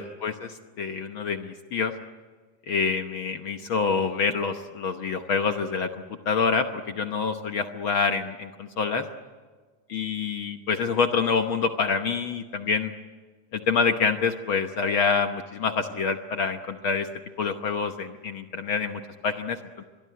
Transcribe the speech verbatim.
Después, este, uno de mis tíos, eh, me me hizo ver los los videojuegos desde la computadora, porque yo no solía jugar en en consolas, y, pues, ese fue otro nuevo mundo para mí, y también el tema de que antes, pues, había muchísima facilidad para encontrar este tipo de juegos en en Internet, en muchas páginas, entonces